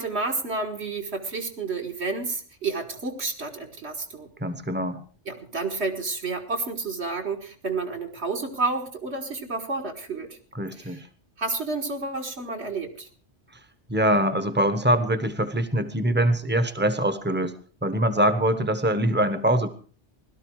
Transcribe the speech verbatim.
Maßnahmen wie verpflichtende Events eher Druck statt Entlastung. Ganz genau. Ja, und dann fällt es schwer, offen zu sagen, wenn man eine Pause braucht oder sich überfordert fühlt. Richtig. Hast du denn sowas schon mal erlebt? Ja, also bei uns haben wirklich verpflichtende Teamevents eher Stress ausgelöst, weil niemand sagen wollte, dass er lieber eine Pause